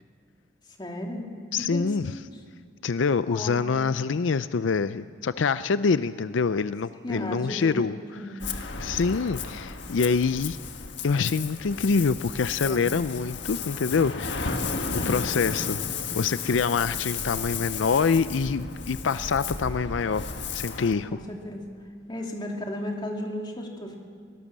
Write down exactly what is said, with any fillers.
Sério? Sim, Interessante. entendeu? Usando as Olha. linhas do V R. Só que a arte é dele, entendeu? Ele não, É ele a não arte gerou. dele. Sim, e aí eu achei muito incrível, porque acelera muito, entendeu? O processo. Você criar uma arte em tamanho menor e, e, e passar para tamanho maior, sem ter Com erro. certeza. É, esse mercado é um mercado de luxo, acho que